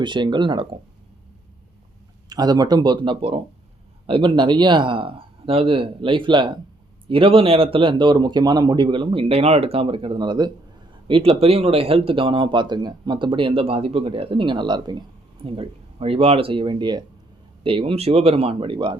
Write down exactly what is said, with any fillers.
விஷயங்கள் நடக்கும். அதை மட்டும் பார்த்துனா போகிறோம். அதே மாதிரி நிறையா, அதாவது லைஃப்பில் இரவு நேரத்தில் எந்த ஒரு முக்கியமான முடிவுகளும் இன்றைய நாள் எடுக்காமல் இருக்கிறது நல்லது. வீட்டில் பெரியவங்களுடைய ஹெல்த் கவனமாக பார்த்துங்க. மற்றபடி எந்த பாதிப்பும் கிடையாது. நீங்கள் நல்லா இருப்பீங்க. நீங்கள் வழிபாடு செய்ய வேண்டிய தெய்வம் சிவபெருமான் வழிபாடு.